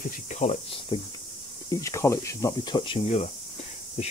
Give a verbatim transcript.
fitted collets. The, each collet should not be touching the other.